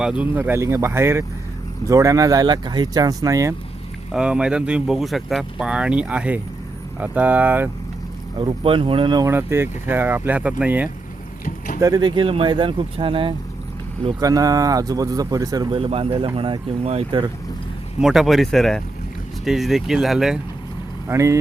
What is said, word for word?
अजून रॅलिंग बाहेर जोड्यांना जायला काही चान्स नाही आहे। मैदान तुम्ही बघू शकता, पाणी आहे। आता रुपण होणं न होणं ते आपल्या हातात नाही आहे, तरी देखील मैदान खूप छान आहे। लोकांना आजूबाजूचा परिसर बैल बांधायला म्हणा किंवा इतर मोठा परिसर आहे, स्टेज देखील झालं आहे आणि